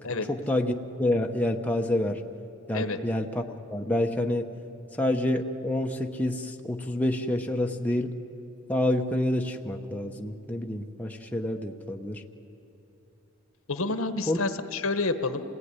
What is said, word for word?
Evet. çok daha geniş bir ye yelpaze ver yel Evet. yelpaze var. Belki, hani, sadece on sekiz otuz beş yaş arası değil, daha yukarıya da çıkmak lazım. Ne bileyim, başka şeyler de yapılabilir. O zaman abi, Konu istersen şöyle yapalım.